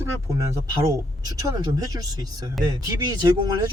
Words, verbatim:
를 보면서 바로 추천을 좀 해줄 수 있어요. 네, 디비 제공을 해줄